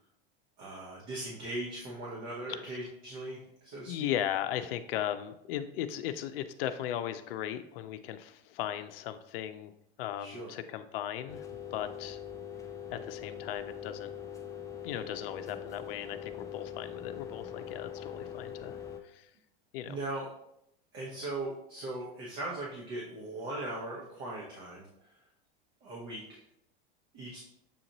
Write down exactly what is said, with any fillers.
uh, disengage from one another occasionally, so to speak. Yeah, I think um, it, it's it's it's definitely always great when we can find something um, to Sure. combine, but at the same time, it doesn't you know it doesn't always happen that way. And I think we're both fine with it. We're both like, yeah, it's totally fine to you know. Now, and so so it sounds like you get one hour of quiet time a week each